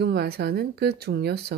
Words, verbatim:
지금 와서는 그 중요성